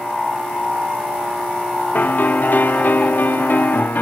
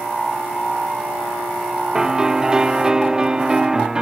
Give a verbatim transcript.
(no speech)